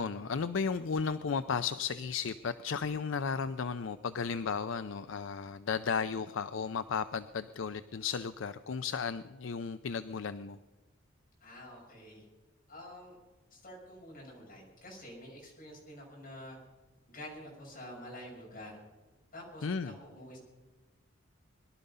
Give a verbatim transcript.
'no, ano ba yung unang pumapasok sa isip at tsaka yung nararamdaman mo 'pag halimbawa 'no, ah, dadayo ka o mapapadpad ka ulit dun sa lugar kung saan yung pinagmulan mo? Ah, okay. Um, start ko muna ng light kasi may experience din ako na galing ako sa malayong lugar. Tapos bigla Hmm, akong umuwi